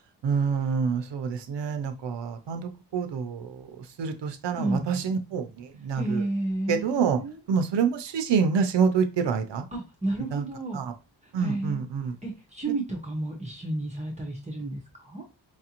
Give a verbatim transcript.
うーん、そうですね。なんか単独行動をするとしたら、うん。私の方になへるけえ。ど、でもそれも主人が仕事行ってる間あ、なるほだかど。ら。うんうんうへえ。ん。え、趣で味とかも一緒にされたりしてるんですか？